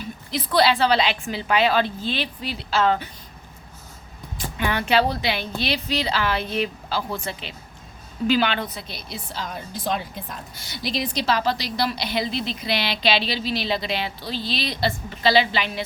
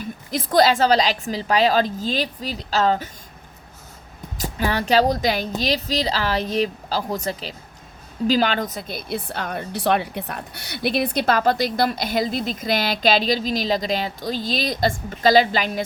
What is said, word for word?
इसको ऐसा वाला एक्स मिल पाया, और ये फिर आ, आ, क्या बोलते हैं ये फिर आ, ये आ, हो सके बीमार हो सके इस डिसऑर्डर के साथ। लेकिन इसके पापा तो एकदम हेल्दी दिख रहे हैं, कैरियर भी नहीं लग रहे हैं, तो ये कलर ब्लाइंडनेस